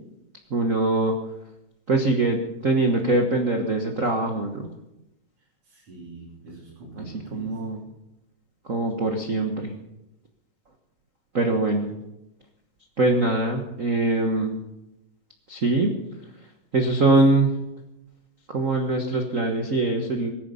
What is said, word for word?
uno pues sigue teniendo que depender de ese trabajo, ¿no? Así como, como por siempre. Pero bueno, pues nada, em, sí, esos son como nuestros planes y eso.